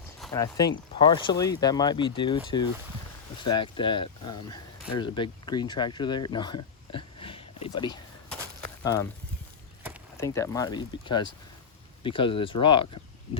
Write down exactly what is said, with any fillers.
And I think partially that might be due to the fact that um, there's a big green tractor there. No, hey buddy. Um, I think that might be because because of this rock